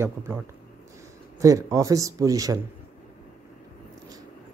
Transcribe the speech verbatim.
आपका प्लॉट। फिर office position,